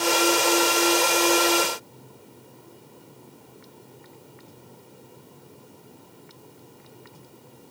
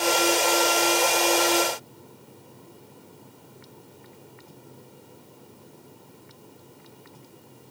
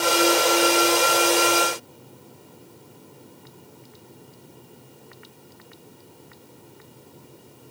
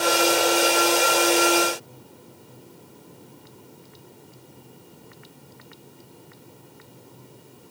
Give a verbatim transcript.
(no speech)